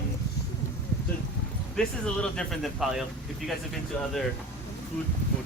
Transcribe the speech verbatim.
So this is a little different than paleo. If you guys have been to other food food